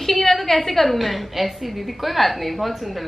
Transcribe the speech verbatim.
नहीं रहा तो कैसे करूँ मैं? ऐसी दीदी कोई बात नहीं, बहुत सुंदर